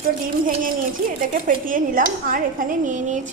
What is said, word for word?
তো ডিম ভেঙে নিয়েছি, এটাকে ফেটিয়ে নিলাম। আর এখানে নিয়ে নিয়েছি